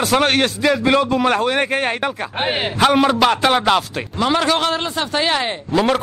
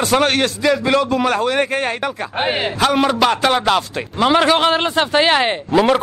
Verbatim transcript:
sano iyo sideed bilood buu madaxweyne ka yahay dalka hal mar baa tala dhaaftay ma markuu qadar la saftay yahay ma